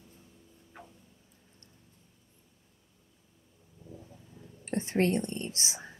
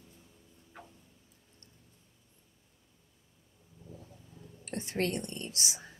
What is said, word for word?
The three leaves.